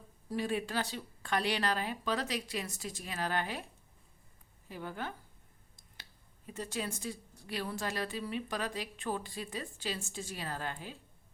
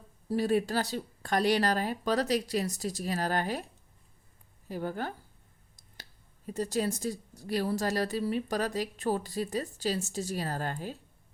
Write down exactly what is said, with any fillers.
मी return अशी खाली येणार आहे, परत एक चेन स्टिच घेणार आहे. हे बघा, इथे चेन स्टिच घेऊन झाल्यावरती मी परत एक छोटीशी इथे चेन स्टिच घेणार आहे.